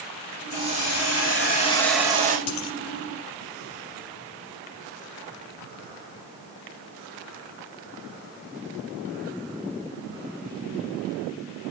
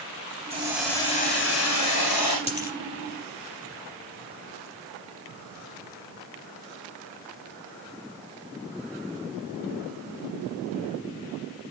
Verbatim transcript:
(no speech)